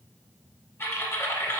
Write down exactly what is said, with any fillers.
(no speech)